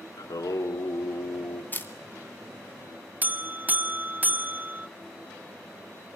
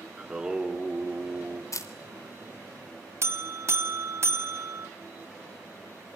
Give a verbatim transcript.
Hello.